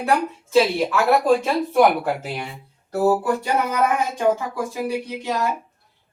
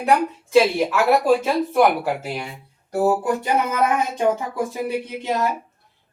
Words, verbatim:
एकदम। चलिए अगला क्वेश्चन सॉल्व करते हैं। तो क्वेश्चन हमारा है चौथा क्वेश्चन, देखिए क्या है।